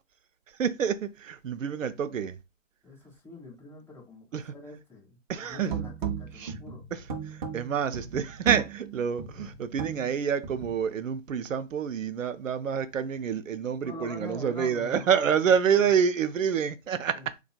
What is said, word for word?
Lo imprimen al toque. Eso sí, lo imprimen, pero como que fuera este, derecho a la tinta, te lo juro. Es más, este, lo, lo tienen ahí ya como en un pre-sample y na- nada más cambian el, el nombre y No, ponen no, Alonso no, Almeida. no. Alonso Almeida y imprimen.